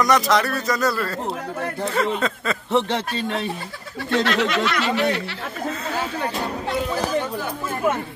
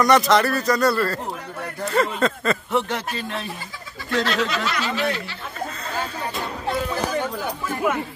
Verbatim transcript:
ना छाड़ी भी चैनल रे होगा कि नहीं, होगा कि नहीं।